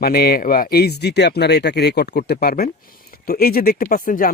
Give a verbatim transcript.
মানে এইচডিতে আপনারা এটাকে রেকর্ড করতে পারবেন। তো এই যে দেখতে পাচ্ছেন যে